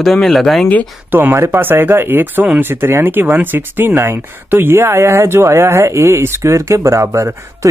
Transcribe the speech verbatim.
में लगाएंगे तो हमारे पास आएगा एक सौ उनसत्तर यानी कि एक सौ उनहत्तर। तो ये आया है जो आया है ए स्क्वायर के बराबर। तो